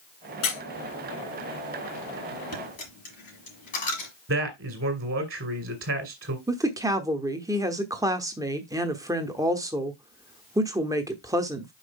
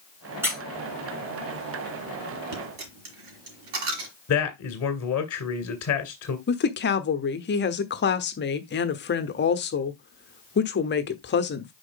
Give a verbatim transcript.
That is one of the luxuries attached to... With the cavalry, he has a classmate and a friend also, which will make it pleasant